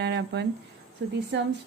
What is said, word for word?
आपण. So the sums